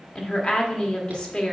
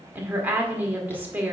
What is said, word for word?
In her agony of despair